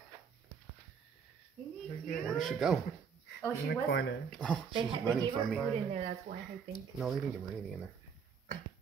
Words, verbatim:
Where did she go? Oh, she in the was corner. Oh, she's they, running they gave from her me. Food in there, that's why I think. No, they didn't give her anything in there.